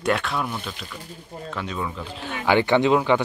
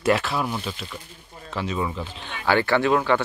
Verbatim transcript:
দেখার মতো একটা কাঞ্জিবরণ কাঁথা। আর এই কাঞ্জিবরণ কাঁথা